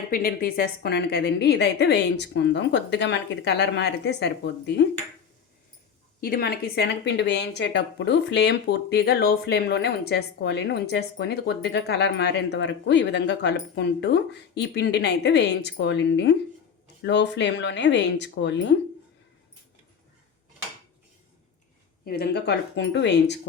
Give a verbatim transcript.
పిండిని తీసేసుకున్నాను కదండి, ఇదైతే వేయించుకుందాం. కొద్దిగా మనకి ఇది కలర్ మారితే సరిపోద్ది. ఇది మనకి శనగపిండి వేయించేటప్పుడు ఫ్లేమ్ పూర్తిగా లో ఫ్లేమ్లోనే ఉంచేసుకోవాలి. ఉంచేసుకొని ఇది కొద్దిగా కలర్ మారేంత వరకు ఈ విధంగా కలుపుకుంటూ ఈ పిండిని అయితే వేయించుకోవాలండి. లో ఫ్లేమ్లోనే వేయించుకోవాలి. ఈ విధంగా కలుపుకుంటూ వేయించుకోవాలి.